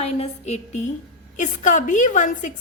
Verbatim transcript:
minus eighty, इसका भी one sixty